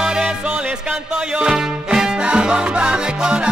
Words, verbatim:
Por eso les canto yo esta bomba de corazón.